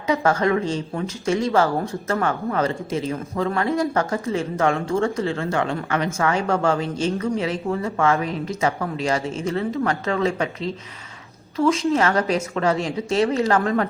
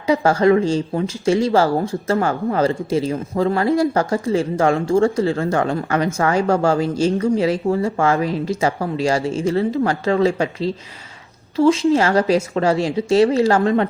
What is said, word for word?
பட்ட பகலொளியை போன்று தெளிவாகவும் சுத்தமாகவும் அவருக்கு தெரியும். ஒரு மனிதன் பக்கத்தில் இருந்தாலும் தூரத்தில் இருந்தாலும் அவன் சாய்பாபாவின் எங்கும் நிறை கூர்ந்த பார்வையின்றி தப்ப முடியாது. இதிலிருந்து மற்றவர்களை பற்றி தூஷணியாக பேசக்கூடாது என்று தேவையில்லாமல்